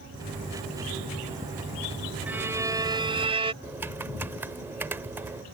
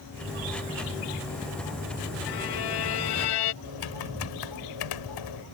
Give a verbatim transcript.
(no speech)